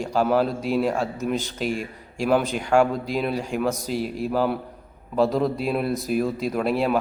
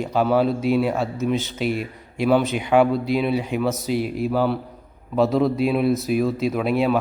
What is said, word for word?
കമാലുദ്ദീൻ അദ്ദിമിഷ്കി, ഇമാം ഷിഹാബുദ്ദീനുൽ ഹിമസ്സി, ഇമാം ബദറുദ്ദീനുൽ സുയൂത്തി തുടങ്ങിയ